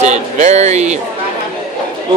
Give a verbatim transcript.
Very